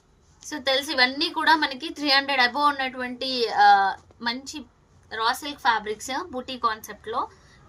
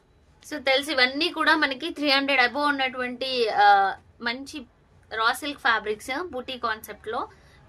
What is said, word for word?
so తెలుసు ఇవన్నీ కూడా మనకి త్రీ హండ్రెడ్ అబోవ్ ఉన్నటువంటి మంచి రా సిల్క్ ఫ్యాబ్రిక్స్ బూటీ కాన్సెప్ట్ లో